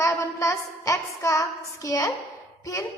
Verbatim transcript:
one plus x का square, फिर